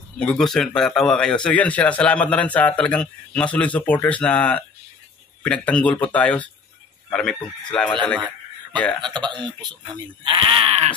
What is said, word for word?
magugustuhan, patatawa kayo. So yun, salamat na rin sa talagang mga solid supporters na pinagtanggol po tayo. Marami pong salamat, salamat. talaga. Yeah. Nataba ang puso namin. Ah!